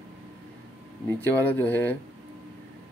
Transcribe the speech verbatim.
नीचे वाला जो है